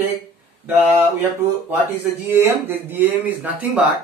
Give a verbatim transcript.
The we have to, what is the G A M? The G A M is nothing but